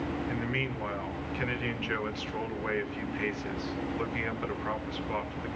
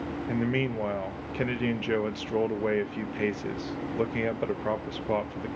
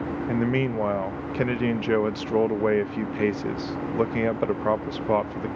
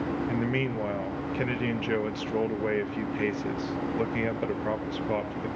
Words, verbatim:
In the meanwhile, Kennedy and Joe had strolled away a few paces, looking up at a proper spot for the